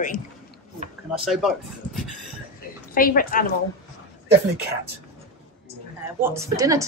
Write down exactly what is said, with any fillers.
Can I say both? Favourite animal? Definitely cat. Uh, what's for dinner